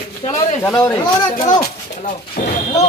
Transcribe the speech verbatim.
चलो रे चलो रे चलो चलो चलो